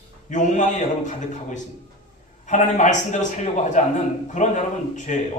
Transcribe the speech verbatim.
욕망이 여러분 가득하고 있습니다. 하나님 말씀대로 살려고 하지 않는 그런 여러분 죄